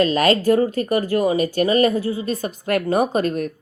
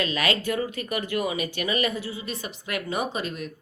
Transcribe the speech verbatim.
like જરૂરથી કરજો અને ચેનલને હજુ સુધી સબસ્ક્રાઈબ ન કરી હોય